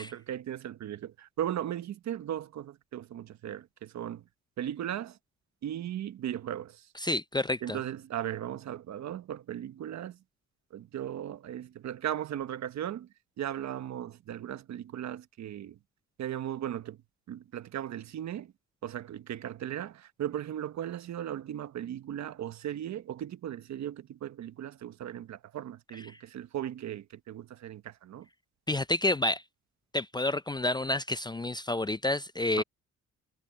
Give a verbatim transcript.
Creo que ahí tienes el privilegio. Pero bueno, me dijiste dos cosas que te gusta mucho hacer, que son películas y videojuegos. Sí, correcto. Entonces, a ver, vamos a vamos por películas. Yo, este, platicábamos en otra ocasión, ya hablábamos de algunas películas que, que habíamos, bueno, que platicábamos del cine, o sea, que, que cartelera, pero por ejemplo, ¿cuál ha sido la última película o serie, o qué tipo de serie o qué tipo de películas te gusta ver en plataformas? Que digo, que es el hobby que, que te gusta hacer en casa, ¿no? Fíjate que, vaya, te puedo recomendar unas que son mis favoritas. eh,